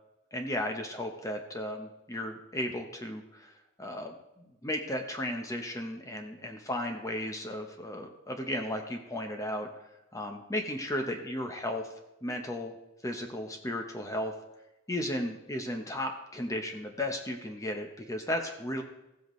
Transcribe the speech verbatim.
and yeah, I just hope that um, you're able to uh, make that transition and and find ways of uh, of again, like you pointed out, um, making sure that your health, mental, physical, spiritual health, is in is in top condition, the best you can get it, because that's really